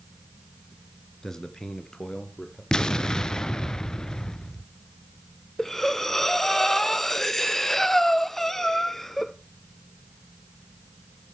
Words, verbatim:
Does the pain of toil repel?